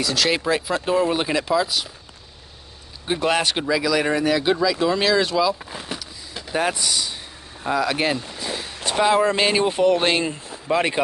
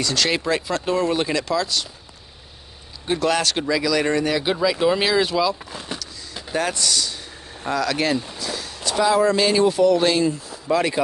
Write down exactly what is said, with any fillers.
Decent shape, right front door, we're looking at parts. Good glass, good regulator in there, good right door mirror as well. That's, uh, again, it's power, manual folding, body color.